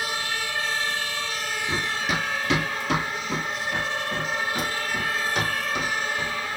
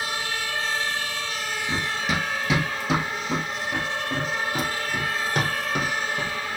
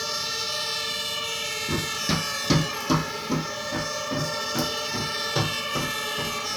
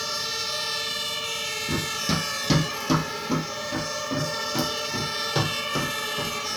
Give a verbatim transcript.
(no speech)